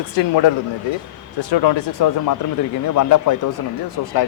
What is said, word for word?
Sixteen model ఉంది ఇది, just twenty six thousand మాత్రమే తిరిగింది, వన్ ల్యాక్ ఫైవ్ థౌసండ్ ఉంది. సో